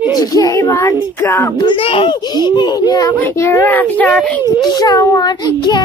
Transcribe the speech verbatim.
You came on company. You know, you're a rock star. So on.